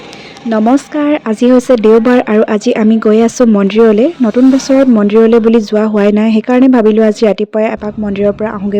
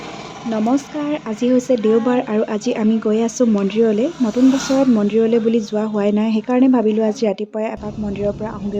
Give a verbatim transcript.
নমস্কাৰ, আজি হৈছে দেওবাৰ আৰু আজি আমি গৈ আছোঁ মন্দিৰলৈ। নতুন বছৰত মন্দিৰলৈ বুলি যোৱা হোৱাই নাই, সেইকাৰণে ভাবিলোঁ আজি ৰাতিপুৱাই এপাক মন্দিৰৰ পৰা আহোঁগৈ